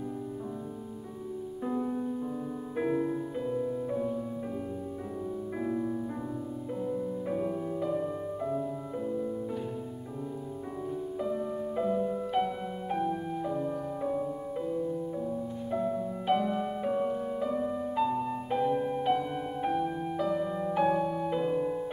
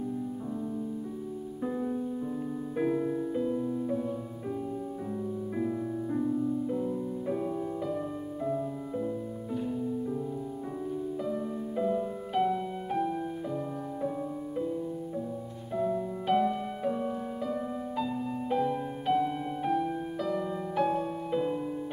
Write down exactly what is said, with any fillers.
(no speech)